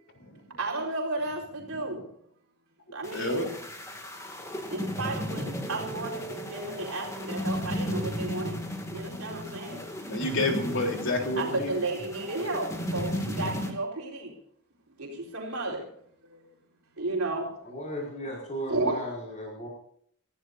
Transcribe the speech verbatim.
I don't know what else to do. I mean, yeah. Despite what I wanted and asking them help, I didn't know what they wanted. You understand what I'm saying? And you gave them what exactly what I thought the lady needed help. So you got to your P D. Get you some mullet. You know. What if we have two other guys that are more?